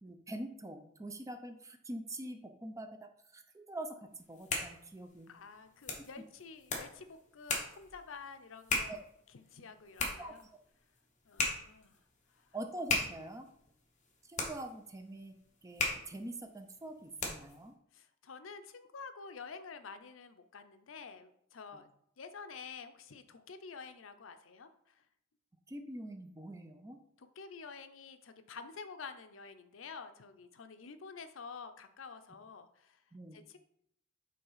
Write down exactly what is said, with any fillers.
그 벤토, 도시락을 막 김치 볶음밥에다 막 흔들어서 같이 먹었던 기억이. 아, 그 멸치 멸치 볶음 콩자반 이런 거 김치하고 이런 거요. 어. 어떠셨어요? 친구하고 재미있게 재밌었던 추억이 있었나요? 저는 친구하고 여행을 많이는 못 갔는데 저 예전에 혹시 도깨비 여행이라고 아세요? 도깨비 여행이 뭐예요? 도깨비 여행이 저기 밤새고 가는 여행인데요. 저기 저는 일본에서 가까워서 제 네. 친,